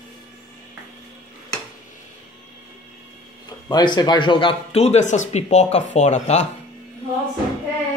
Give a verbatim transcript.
Mas você vai jogar tudo essas pipoca fora, tá? Nossa, é...